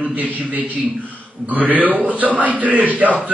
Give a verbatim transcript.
de și vecini. Greu o să mai trăiești